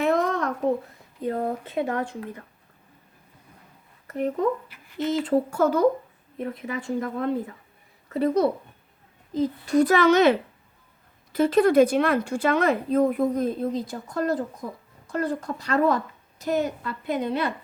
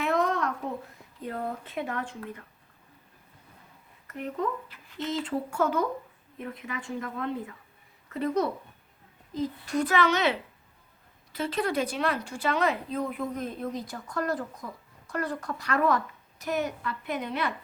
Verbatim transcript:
하고 이렇게 놔줍니다. 그리고 이 조커도 이렇게 놔준다고 합니다. 그리고 이 두 장을 들켜도 되지만 두 장을 요 여기 여기 있죠. 컬러 조커 컬러 조커 바로 앞에 앞에 내면